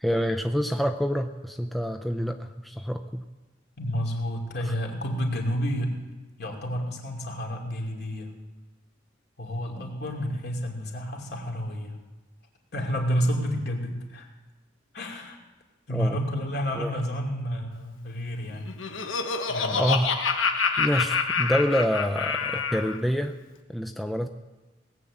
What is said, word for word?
هي مش المفروض الصحراء الكبرى، بس انت هتقول لي لا مش الصحراء الكبرى. مظبوط، هي القطب الجنوبي يعتبر أصلا صحراء جليدية، وهو الأكبر من حيث المساحة الصحراوية. إحنا الدراسات بتتجدد. المعلومات اه كلها اللي إحنا عرفنا ماشي. زمان غير يعني. اه ماشي. دولة كاريبية، الاستعمارات